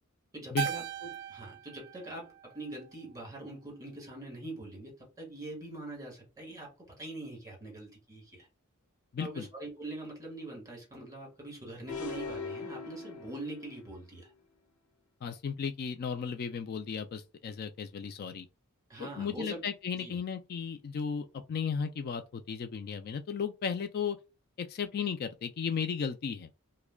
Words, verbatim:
तो जब तक बिल्कुल। आपको हाँ, तो जब तक आप अपनी गलती बाहर उनको उनके सामने नहीं बोलेंगे, तब तक ये भी माना जा सकता है कि आपको पता ही नहीं है कि आपने गलती की क्या है। तो आपको बिल्कुल। सॉरी बोलने का मतलब नहीं बनता, इसका मतलब आप कभी सुधरने तो नहीं वाले हैं, आपने सिर्फ़ बोलने के लिए बोल दिया है। हाँ, सिंपली कि नॉर्मल वे में बोल दिया बस एज़ अ कैज़ुअली सॉरी। तो हाँ, मुझे हो लगता सक है कहीं न जी, कहीं ना कि जो अपने यहाँ की बात होती है जब इंडिया में ना, तो लोग पहले तो एक्सेप्ट ही नहीं करते कि ये मेरी गलती है।